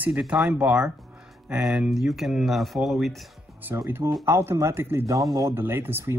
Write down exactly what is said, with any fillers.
see the time bar and you can uh, follow it. So it will automatically download the latest